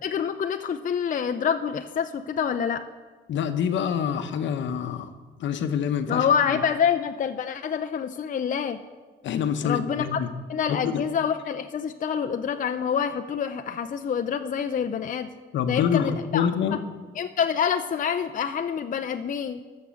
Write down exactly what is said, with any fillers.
تفتكر ممكن ندخل في الادراك والاحساس وكده ولا لا؟ لا دي بقى حاجة أنا شايف اللي هي ما ما ينفعش. هو هيبقى زي ما انت البني ادم احنا من صنع الله. إحنا من سنة ربنا حط فينا ربنا الاجهزه واحنا الاحساس اشتغل والادراك، يعني ما هو هيحط له إح- احاسيس وادراك زيه زي البني ادم. ده ربنا يمكن حط الاله لنا. يمكن الاله الصناعيه دي تبقى احن من البني ادمين.